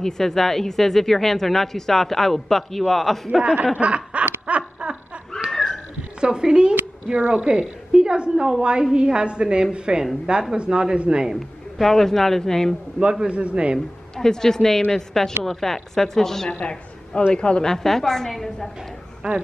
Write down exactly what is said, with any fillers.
He says that. He says, if your hands are not too soft, I will buck you off. Yeah. So Finny, you're okay. He doesn't know why he has the name Finn. That was not his name. That was not his name. What was his name? His just name is Special Effects. That's his. Call them F X. Oh, they call them F X? His bar name is F X.